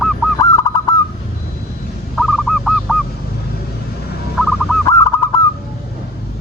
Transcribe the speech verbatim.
(no speech)